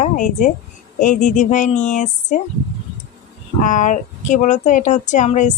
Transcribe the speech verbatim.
এই যে এই দিদিভাই নিয়ে এসছে। আর কি বলতো, এটা হচ্ছে আমরা